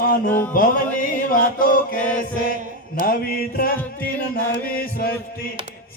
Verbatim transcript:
અનુભવની વાતો કહેશે, નવી દ્રષ્ટિ નવી સૃષ્ટિ